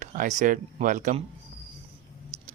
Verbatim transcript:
I said, welcome.